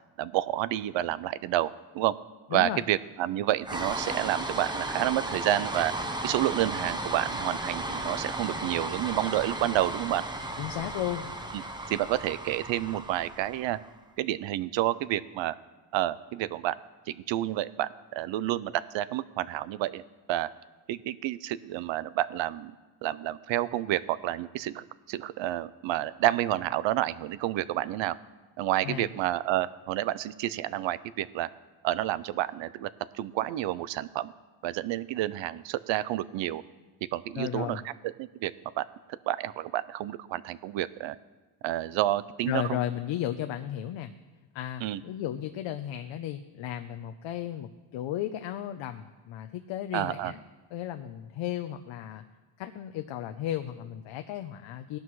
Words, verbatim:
là bỏ đi và làm lại từ đầu, đúng không? Đúng Và rồi. cái việc làm như vậy thì nó sẽ làm cho bạn là khá là mất thời gian và cái số lượng đơn hàng của bạn hoàn thành thì nó sẽ không được nhiều giống như mong đợi lúc ban đầu, đúng không bạn? Chính xác luôn. Ừm, thì bạn có thể kể thêm một vài cái, a, cái điển hình cho cái việc mà, ờ, cái việc của bạn chỉn chu như vậy, bạn, ờ, luôn luôn mà đặt ra cái mức hoàn hảo như vậy ấy, và cái cái cái sự mà bạn làm làm làm fail công việc hoặc là những cái sự sự, ờ, mà đam mê hoàn hảo đó nó ảnh hưởng đến công việc của bạn như nào? Ờ, ngoài cái việc À. mà, ờ, hồi nãy bạn s chia sẻ là ngoài cái việc là, ờ, nó làm cho bạn, ờ, tức là tập trung quá nhiều vào một sản phẩm và dẫn đến cái đơn hàng xuất ra không được nhiều, thì còn cái yếu Rồi, tố nào rồi. khác dẫn đến cái việc mà bạn thất bại hoặc là bạn không được hoàn thành công việc, ờ, ờ, do cái tính đó Rồi, không? rồi, mình ví dụ cho bạn hiểu nè. À, Ừm. ví dụ như cái đơn hàng đó đi, làm về một cái một chuỗi cái áo đầm mà thiết kế riêng À, à. lẻ, có nghĩa là mình thêu hoặc là khách yêu cầu là thêu hoặc là mình vẽ cái họa chi